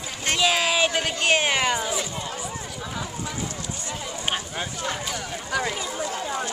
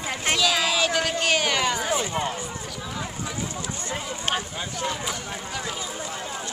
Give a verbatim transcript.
Yay, baby girl!